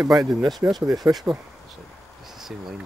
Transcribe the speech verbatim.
Back doing this, that's where the fish were. It's the same line.